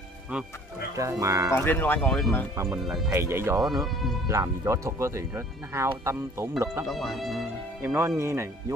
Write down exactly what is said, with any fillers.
Ừ. Mà còn rinh luôn, anh còn rinh mà. Mà mình là thầy dạy võ nữa, ừ. làm võ thuật thì nó hao tâm tổn lực lắm. Đúng rồi. Ừ. Em nói anh nghe này.